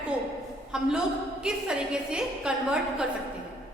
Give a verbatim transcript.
को हम लोग किस तरीके से कन्वर्ट कर सकते हैं।